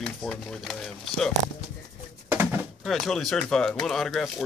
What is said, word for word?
for him more than I am. So, all right, totally certified. One autograph.